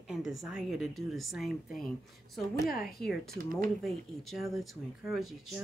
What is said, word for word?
and desire to do the same thing. So we are here to motivate each other, to encourage each other.